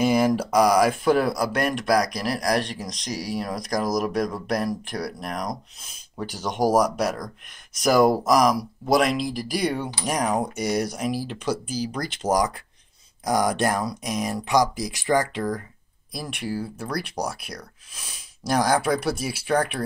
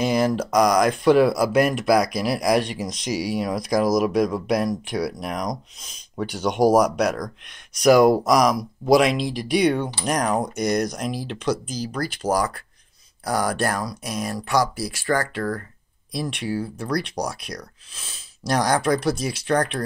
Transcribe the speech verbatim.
And uh, I put a, a bend back in it. As you can see, you know, it's got a little bit of a bend to it now, which is a whole lot better. So um, what I need to do now is I need to put the breech block uh, down and pop the extractor into the breech block here. Now, after I put the extractor